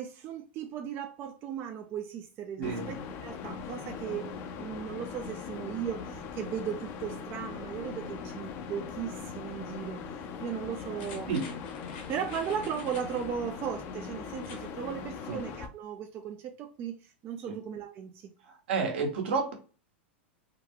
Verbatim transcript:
Nessun tipo di rapporto umano può esistere Sì. rispetto in realtà, cosa che, mhmm, non lo so se sono io che vedo tutto strano, ma io vedo che ce n'è pochissimo in giro. Io non lo so, Sì. però quando la trovo, la trovo forte, cioè nel senso se trovo le persone che hanno questo concetto qui, non so tu Sì. come la pensi. Eh, e purtroppo